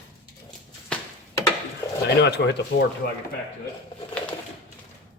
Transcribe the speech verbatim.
I know it's going to hit the floor until I get back to it.